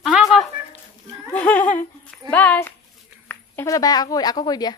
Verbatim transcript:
আহা আকৌ বাই এইফালে বাই আকৌ আকৌ কৈ দিয়া